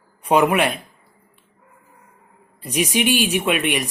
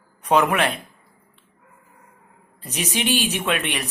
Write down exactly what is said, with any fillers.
formula आहे जी C D is equal to L